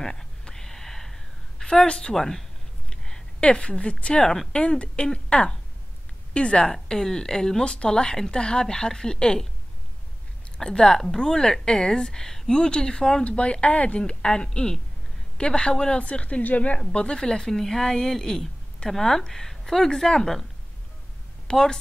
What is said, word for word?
First one, if the term end in a، إذا المصطلح انتهى بحرف ال A. The plural is usually formed by adding an E. كيف أحولها لصيغة الجمع؟ بضيف لها في النهاية ال E. تمام؟ For example,